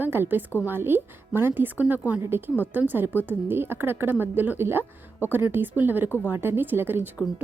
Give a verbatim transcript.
కలిపేసుకోవాలి. మనం తీసుకున్న క్వాంటిటీకి మొత్తం సరిపోతుంది. అక్కడక్కడ మధ్యలో ఇలా ఒక రెండు టీ స్పూన్ల వరకు వాటర్ని చిలకరించుకుంటూ